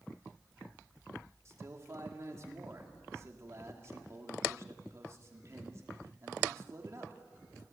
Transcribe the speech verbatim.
Still five minutes more, said the lad as he pulled and pushed at the posts and pins, and the house floated up.